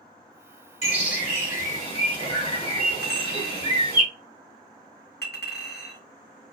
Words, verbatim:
(no speech)